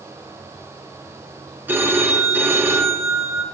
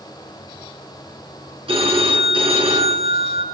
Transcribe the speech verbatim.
(no speech)